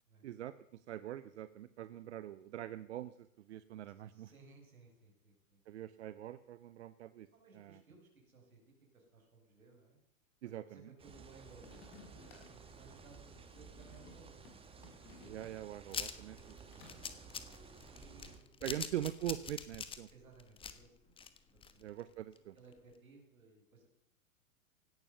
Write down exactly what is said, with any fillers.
Exato, com o Cyborg, exatamente. Faz-me lembrar o Dragon Ball, não sei se tu vias quando era mais novo. Sim, sim, sim, sim, sim. Havia os Cyborgs, faz lembrar um bocado isso. Ou mesmo nos Ah, filmes, ficção científica, se nós formos ver, não é? Olha, por exemplo, exatamente. aquele do iRobot, é um bocado para perceber que também é um robô. Yeah, yeah, o iRobot também é fixe. É grande filme, mas com o Will Smith, né? Esse filme. Exatamente, Will Smith. Will Eu Smith, gosto bem desse filme. ele é criativo e depois